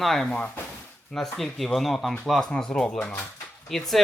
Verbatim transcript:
Знаємо, наскільки воно там класно зроблено. І це